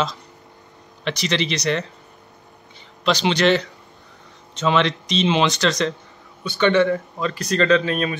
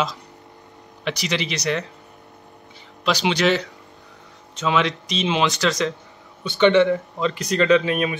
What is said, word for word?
अच्छी तरीके से है, बस मुझे जो हमारे तीन मॉन्स्टर्स है उसका डर है और किसी का डर नहीं है मुझे।